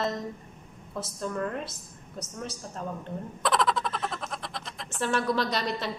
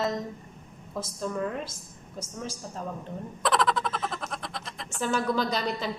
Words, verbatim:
customers, customers patawag doon, sa mga gumagamit ng